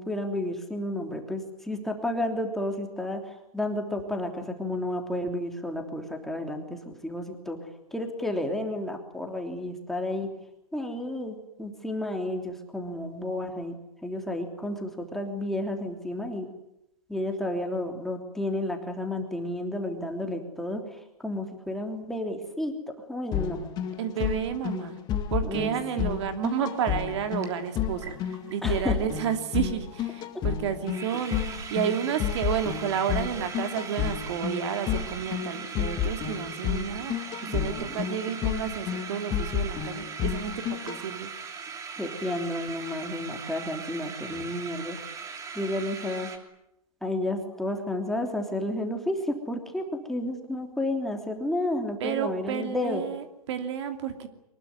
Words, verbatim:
pudieran vivir sin un hombre. Pues si está pagando todo, si está dando todo para la casa, ¿cómo no va a poder vivir sola, poder sacar adelante a sus hijos y todo? ¿Quieres que le den en la porra y estar ahí, ahí encima de ellos como bobas, ahí, ellos ahí con sus otras viejas encima y, y ella todavía lo, lo tiene en la casa manteniéndolo y dándole todo como si fuera un bebecito? Uy, no. El bebé de mamá. Porque dejan el hogar mamá para ir al hogar esposa. Literal es así, porque así son. Y hay unos que, bueno, colaboran en la casa, ayudan a escobillar, a hacer comida tal, pero otros que no hacen nada. Usted le toca, llegue y póngase a hacer todo lo que hizo en la casa. Esa gente para qué sirve. Jeteando nomás en la casa sin hacer ni mierda. Y ella les a, a ellas todas cansadas a hacerles el oficio. ¿Por qué? Porque ellos no pueden hacer nada, no pueden mover el dedo. Pelean porque